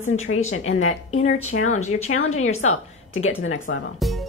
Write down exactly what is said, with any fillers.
concentration and that inner challenge. You're challenging yourself to get to the next level.